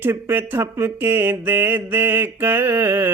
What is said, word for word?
पे थपके दे दे कर